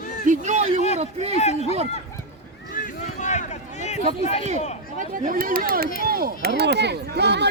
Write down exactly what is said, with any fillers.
Фигня, Егор, откройся, Егор! Запусти! Ой-ой-ой, ну! Хороший!